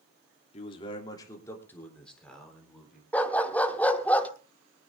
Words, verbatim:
He was very much looked up to in this town and will be